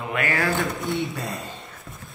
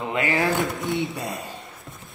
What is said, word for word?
The land of eBay.